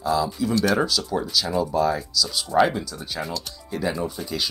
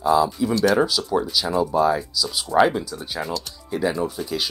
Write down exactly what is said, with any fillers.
Um, even better, support the channel by subscribing to the channel, hit that notification